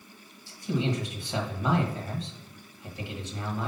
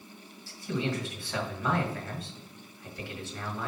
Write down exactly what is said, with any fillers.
Since you interest yourself in my affairs, I think it is now my